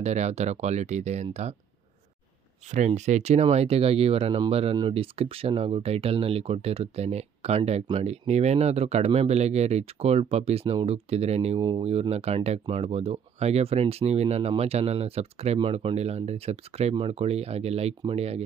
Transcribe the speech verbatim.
ಅದರ ಯಾವ ಥರ ಕ್ವಾಲಿಟಿ ಇದೆ ಅಂತ. ಫ್ರೆಂಡ್ಸ್, ಹೆಚ್ಚಿನ ಮಾಹಿತಿಗಾಗಿ ಇವರ ನಂಬರನ್ನು ಡಿಸ್ಕ್ರಿಪ್ಷನ್ ಹಾಗೂ ಟೈಟಲ್ನಲ್ಲಿ ಕೊಟ್ಟಿರುತ್ತೇನೆ, ಕಾಂಟ್ಯಾಕ್ಟ್ ಮಾಡಿ. ನೀವೇನಾದರೂ ಕಡಿಮೆ ಬೆಲೆಗೆ ರಿಚ್ ಗೋಲ್ಡ್ ಪಪ್ಪೀಸ್ನ ಹುಡುಕ್ತಿದ್ರೆ ನೀವು ಇವ್ರನ್ನ ಕಾಂಟ್ಯಾಕ್ಟ್ ಮಾಡ್ಬೋದು. ಹಾಗೆ ಫ್ರೆಂಡ್ಸ್, ನೀವಿನ್ನು ನಮ್ಮ ಚಾನಲ್ನ ಸಬ್ಸ್ಕ್ರೈಬ್ ಮಾಡ್ಕೊಂಡಿಲ್ಲ ಅಂದರೆ ಸಬ್ಸ್ಕ್ರೈಬ್ ಮಾಡ್ಕೊಳ್ಳಿ, ಹಾಗೆ ಲೈಕ್ ಮಾಡಿ, ಹಾಗೆ